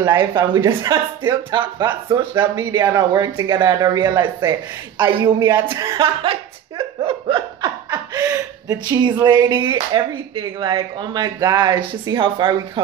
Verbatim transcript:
life and we just still talk about social media and I work together and I realize say, are you me I talk to? The cheese lady, everything, like, oh my gosh, to see how far we come.